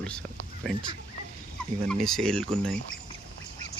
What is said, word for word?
Friends ఇవన్నీ సేల్కి ఉన్నాయి.